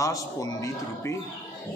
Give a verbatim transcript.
পণ্ডিত রূপে